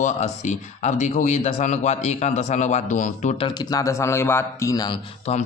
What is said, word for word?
अस्सी। अब देखोगे दशमलव के बाद एक अंक, दशमलव के बाद दो अंक, टोटल कितना दशमलव के बाद तीन अंक, तो हम